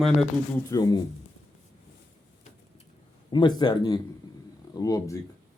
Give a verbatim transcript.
У мене тут у цьому, у майстерні лобзик.